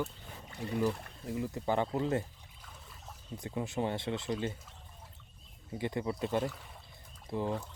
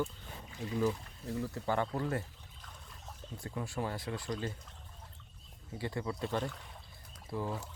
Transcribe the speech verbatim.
এগুলো এগুলোতে পাড়া পড়লে যে কোনো সময় আসলে শরীরে গেঁথে পড়তে পারে। তো